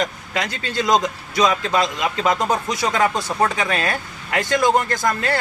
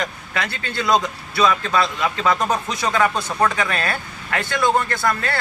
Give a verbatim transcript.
कांजी पिंजी लोग जो आपके बा, आपकी बातों पर खुश होकर आपको सपोर्ट कर रहे हैं, ऐसे लोगों के सामने